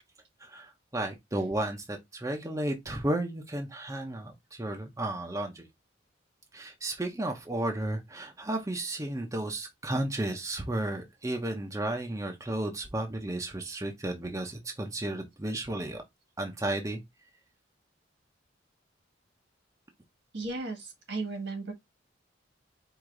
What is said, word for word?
Like the ones that regulate where you can hang out your uh, laundry. Speaking of order, have you seen those countries where even drying your clothes publicly is restricted because it's considered visually untidy? Yes, I remember